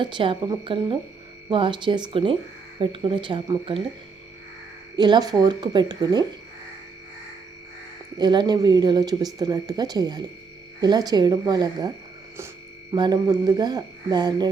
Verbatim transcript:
చేప ముక్కలను వాష్ చేసుకుని పెట్టుకున్న చేప ముక్కల్ని ఇలా ఫోర్క్ పెట్టుకుని ఇలా నేను వీడియోలో చూపిస్తున్నట్టుగా చేయాలి. ఇలా చేయడం వల్ల మనం ముందుగా మ్యారినేట్